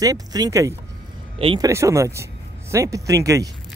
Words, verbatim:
Sempre trinca aí. É impressionante. Sempre trinca aí.